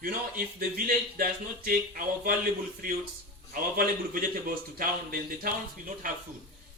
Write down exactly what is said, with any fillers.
You know, if the village does not take our valuable fruits, our valuable vegetables to town, then the towns will not have food.